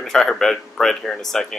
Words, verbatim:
We're gonna try her bread, bread here in a second.